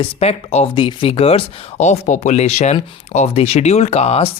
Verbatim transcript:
respect of the figures of population of the scheduled castes